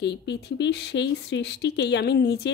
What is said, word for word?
এই পৃথিবীর সেই সৃষ্টিকেই আমি নিজে